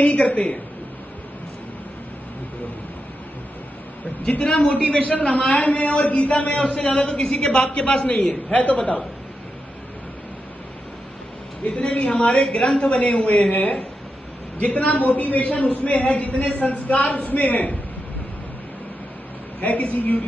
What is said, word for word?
नहीं करते हैं। जितना मोटिवेशन रामायण में और गीता में है उससे ज्यादा तो किसी के बाप के पास नहीं है। है तो बताओ। जितने भी हमारे ग्रंथ बने हुए हैं, जितना मोटिवेशन उसमें है, जितने संस्कार उसमें हैं, है किसी यूट्यूब